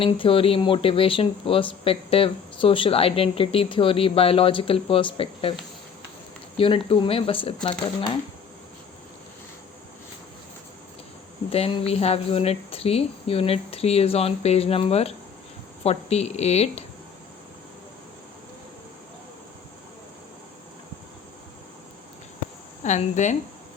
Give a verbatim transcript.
theory, motivation perspective, social identity theory, biological perspective. Unit to में बस इतना करना है. Then we have unit three. Unit three is on page number forty-eight. And then